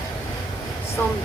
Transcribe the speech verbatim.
Son